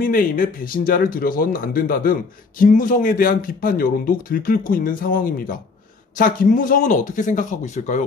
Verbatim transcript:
국민의힘에 배신자를 들여서는 안 된다 등 김무성에 대한 비판 여론도 들끓고 있는 상황입니다. 자, 김무성은 어떻게 생각하고 있을까요?